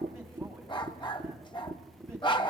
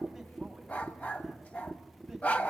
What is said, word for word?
Bit forward. Bit forward.